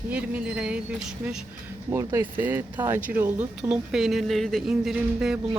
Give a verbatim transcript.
yirmi liraya düşmüş. Burada ise Taciroğlu tulum peynirleri de indirimde. Bunlar